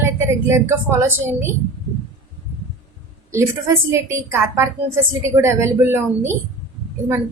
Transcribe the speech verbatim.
అయితే రెగ్యులర్గా ఫాలో చేయండి. Lift facility, car parking facility కూడా అవైలబుల్లో ఉంది. ఇది మనకి